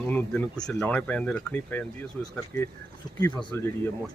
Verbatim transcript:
ਉਹਨੂੰ ਦਿਨ ਕੁਛ ਲਾਉਣੇ ਪੈ ਜਾਂਦੇ, ਰੱਖਣੀ ਪੈ ਜਾਂਦੀ ਹੈ। ਸੋ ਇਸ ਕਰਕੇ ਸੁੱਕੀ ਫਸਲ ਜਿਹੜੀ ਹੈ